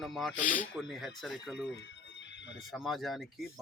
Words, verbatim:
మాటలు కొన్ని హెచ్చరికలు మరి సమాజానికి